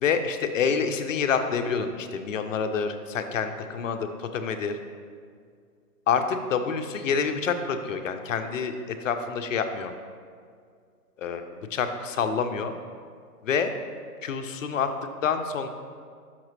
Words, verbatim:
Ve, işte, E ile istediğin yere atlayabiliyordun. İşte, minyonlaradır, sen kendi takımınadır, totemedir. Artık W'su yere bir bıçak bırakıyor. Yani kendi etrafında şey yapmıyor. Eee, bıçak sallamıyor ve Q'sunu attıktan son